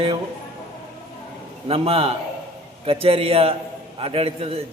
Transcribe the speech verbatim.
ನಮ್ಮ ಕಚೇರಿಯ ಆಡಳಿತದ